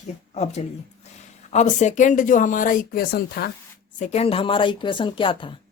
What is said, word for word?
ठीक है, अब चलिए, अब सेकेंड जो हमारा इक्वेशन था, सेकेंड हमारा इक्वेशन क्या था,